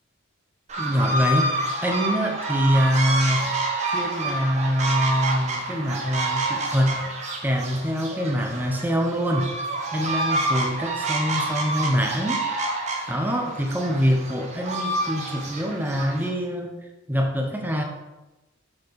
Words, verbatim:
Nhỏ vậy, anh á, thì à, chuyên là cái mảng là kỹ thuật kèm theo cái mảng là sale luôn. Anh đang phụ trách song song hai mảng. Đó thì công việc của anh thì chủ yếu là đi gặp gỡ khách hàng.